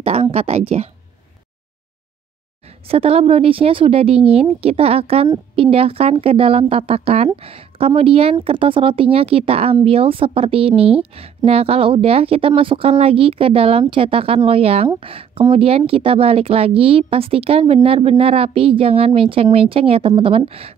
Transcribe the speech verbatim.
kita angkat aja. Setelah browniesnya sudah dingin, kita akan pindahkan ke dalam tatakan. Kemudian kertas rotinya kita ambil seperti ini. Nah, kalau udah kita masukkan lagi ke dalam cetakan loyang. Kemudian kita balik lagi, pastikan benar-benar rapi, jangan menceng-menceng ya teman-teman.